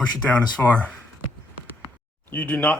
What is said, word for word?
Push it down as far. You do not